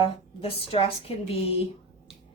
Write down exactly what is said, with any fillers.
the stress can be